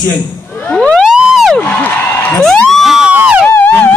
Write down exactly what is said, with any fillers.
Merci.